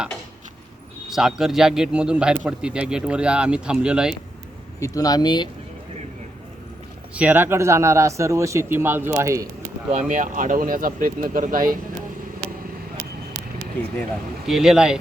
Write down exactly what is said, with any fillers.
साखर ज्या गेटमधून बाहेर पडते त्या गेटवर आम्ही थांबलेलो आहे. इथून आम्ही शहराकडे जाणारा सर्व शेतीमाल जो आहे तो आम्ही अडवण्याचा प्रयत्न करत आहे केलेला आहे